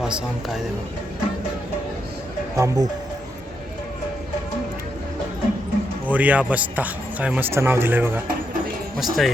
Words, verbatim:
आसान काय देखो बांबू ओरिया बस्ता काय मस्त नाव दिलंय बघा मस्त आहे.